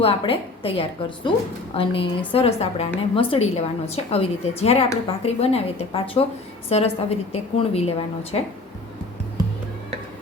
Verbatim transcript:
આપણે તૈયાર કરશું અને સરસ આપણે આને મસળી લેવાનો છે આવી રીતે. જ્યારે આપણે ભાખરી બનાવીએ તે પાછો સરસ આવી રીતે કૂણવી લેવાનો છે.